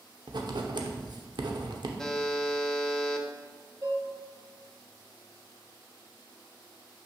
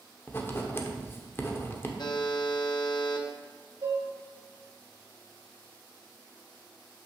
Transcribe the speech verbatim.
(no speech)